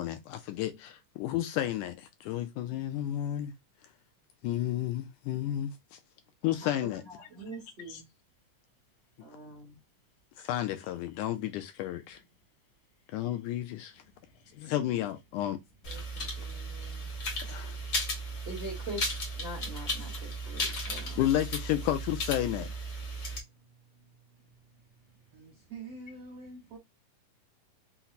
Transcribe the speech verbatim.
that. I forget who's saying that. Joy comes in the morning. Mm-hmm. Who's saying that? Let me see. Um, Find it for me. Don't be discouraged. Don't be discouraged. Help me out. Um, is it Chris? Not, not, not Chris. Relationship coach. Who's saying that?